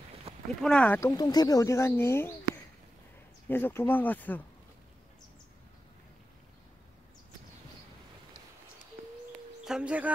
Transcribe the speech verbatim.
이쁘나, 똥똥탭이 어디 갔니? 녀석 도망갔어. 잠새가